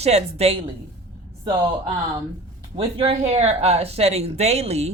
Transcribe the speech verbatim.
sheds daily. So um, with your hair uh, shedding daily,